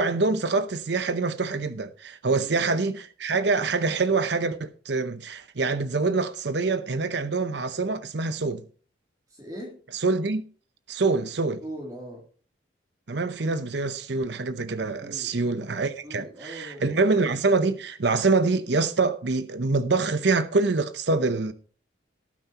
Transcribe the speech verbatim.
عندهم ثقافة السياحة دي مفتوحة جدا. هو السياحة دي حاجة حاجة حلوة، حاجة بت يعني بتزودنا اقتصاديا. هناك عندهم عاصمة اسمها سول. بس ايه؟ سول دي، سول سول طول اه. تمام. في ناس بتقرا سيول، حاجات زي كده، مم. سيول ايا كان. مم. ايوه المهم ان ايوه. العاصمة دي العاصمة دي يا اسطى بي- متضخ فيها كل الاقتصاد